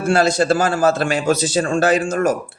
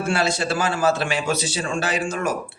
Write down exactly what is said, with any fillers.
നാല് ശതമാനം മാത്രമേ പൊസിഷൻ ഉണ്ടായിരുന്നുള്ളൂ.